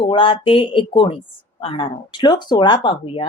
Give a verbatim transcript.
सोळा ते एकोणीस पाहणार आहोत. श्लोक सोळा पाहूया.